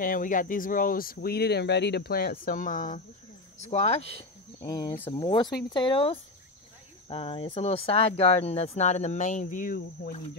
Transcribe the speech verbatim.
And we got these rows weeded and ready to plant some uh, squash and some more sweet potatoes. Uh, it's a little side garden that's not in the main view when you